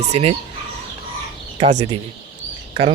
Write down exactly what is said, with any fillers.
সিনে কাজে দিবে। কারণ